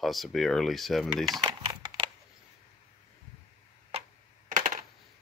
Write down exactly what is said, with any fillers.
possibly early seventies.